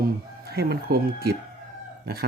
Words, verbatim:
ให้มันคมกิจนะครับ